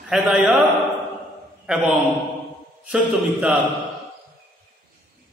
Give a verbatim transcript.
হেদায়াত এবং সত্য মিথ্যার